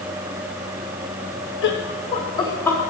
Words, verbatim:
(no speech)